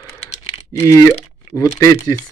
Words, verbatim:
И вот эти